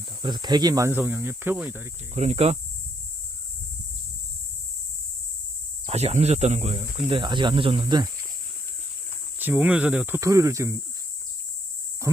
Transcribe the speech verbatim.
그래서 대기만성형의 표본이다 이렇게. 그러니까 아직 안 늦었다는 거예요. 근데 아직 안 늦었는데 지금 오면서 내가 도토리를 지금